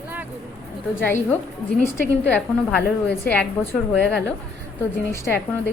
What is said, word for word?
তো যাই হোক, জিনিসটা কিন্তু এখনো ভালো রয়েছে, এক বছর হয়ে গেল, তো জিনিসটা এখনো